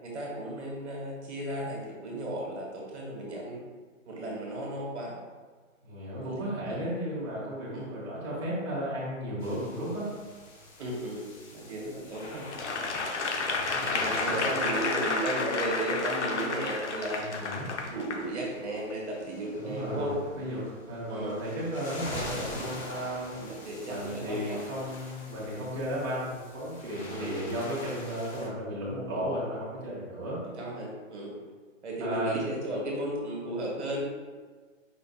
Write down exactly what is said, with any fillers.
Người ta cũng nên, a, chia ra thành từng bữa nhỏ là tốt hơn là mình nhắn một lần mà nó nó quá. Mình hiểu, cũng có thể nếu như mà công việc của Ừm. người đó cho phép, ơ, ăn nhiều bữa cùng lúc á. Ừm, ừm, thì rất là tốt ha. Ừm. Ngủ giấc nè, rồi tập thể dục nè, Đúng đúng rồi, không? thể dục, ờ, và mình Ừm. thấy rất là rất là quan trọng luôn, ơ, Để cho mình mình thì không mình thì không chơi đá banh, có chuyện thì do cái chân, ơ, của mình nó bị lủng một lỗ rồi nên hông có chơi được nữa. Căng thẳng, ừm. Vậy thì mình nghĩ À. sẽ chọn cái môn, ừm, phù hợp hơn.